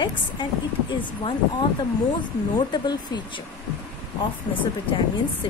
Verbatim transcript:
and it is one of the most notable features of Mesopotamian city.